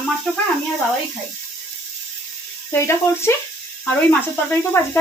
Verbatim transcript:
মাত্র খাই, আমি আর বাবাই খাই। তো এইটা করছি, আর ওই মাছের তরকারি করবো আজকে।